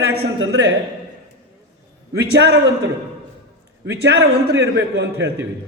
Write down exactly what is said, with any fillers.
Tax ಅಂತಂದರೆ ವಿಚಾರವಂತರು ವಿಚಾರವಂತರು ಇರಬೇಕು ಅಂತ ಹೇಳ್ತೀವಿ.